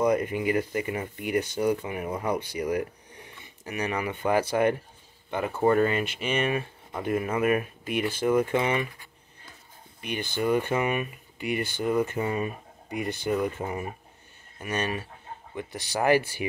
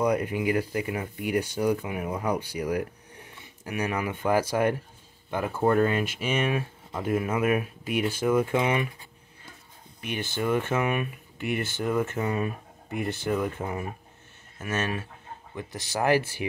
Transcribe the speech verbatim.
But if you can get a thick enough bead of silicone, it will help seal it. And then on the flat side, about a quarter inch in, I'll do another bead of silicone, bead of silicone, bead of silicone, bead of silicone. And then with the sides here,